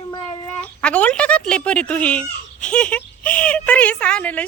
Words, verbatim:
अगं उलट घातले परी तू ही तरी सांगलं